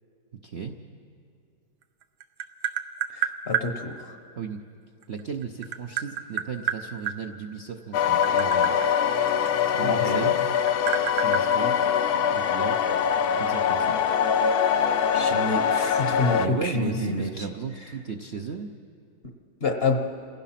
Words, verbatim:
OK. À ton tour. Ah oui. Laquelle de ces franchises n'est pas une création originale d'Ubisoft non plus? Alors, Splinter Cell, Marvel. Ubisoft, Outlast, Prince of Persia. J'en ai foutrement Et ouais, aucune mais, idée, c'est- mais j'ai mec. l'impression que tout est de chez eux. Bah, ah,